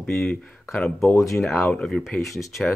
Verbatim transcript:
be kind of bulging out of your patient's chest.